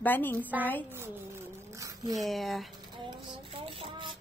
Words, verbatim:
Bunny inside? Bunny. Yeah.